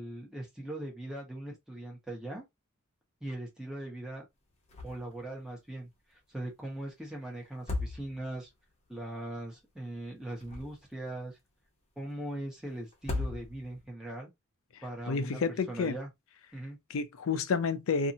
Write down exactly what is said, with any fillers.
el estilo de vida de un estudiante allá y el estilo de vida o laboral más bien, o sea, de cómo es que se manejan las oficinas, las, eh, las industrias, cómo es el estilo de vida en general para Oye, una fíjate persona que, allá. Uh-huh. que justamente